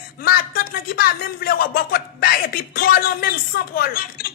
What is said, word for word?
Ma tante qui pas même vle ou bon côté et puis Paul même sans Paul.